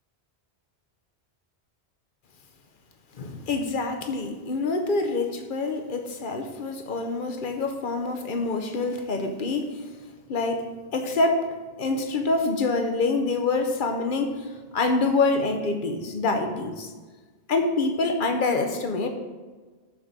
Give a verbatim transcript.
Exactly. You know, the ritual itself was almost like a form of emotional therapy. Like, except instead of journaling, they were summoning underworld entities, deities. And people underestimate